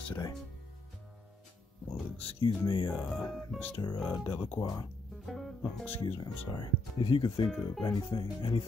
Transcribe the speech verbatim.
today. Well, excuse me, uh, Mister Uh, Delacroix. Oh, excuse me, I'm sorry. If you could think of anything, anything